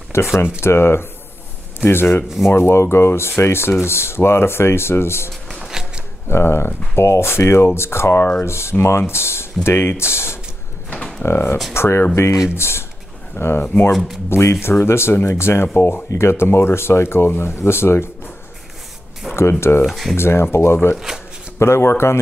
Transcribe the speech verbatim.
different, uh, these are more logos, faces, a lot of faces, uh, ball fields, cars, months, dates, uh, prayer beads, uh, more bleed through. This is an example. You got the motorcycle, and the, this is a good uh, example of it. But I work on the